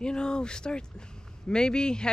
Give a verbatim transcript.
you know, start maybe